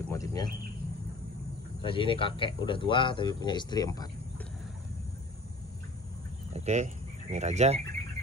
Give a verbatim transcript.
motifnya. Saja ini kakek udah tua tapi punya istri empat. Oke, ini raja.